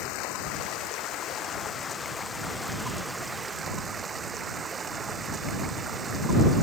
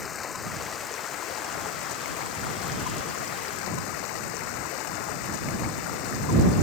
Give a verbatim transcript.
(no speech)